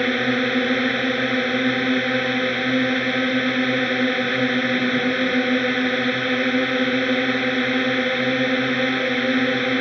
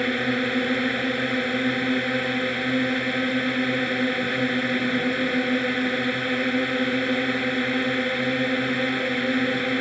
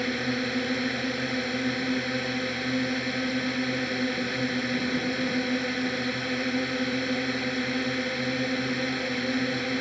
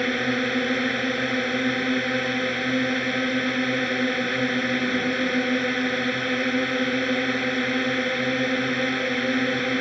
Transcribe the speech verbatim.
(no speech)